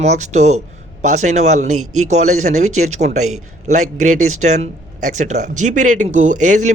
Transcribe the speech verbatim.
మార్క్స్తో pass అయిన వాళ్ళని ఈ కాలేజెస్ అనేవి చేర్చుకుంటాయి, like great eastern etcetera. GP రేటింగ్కు age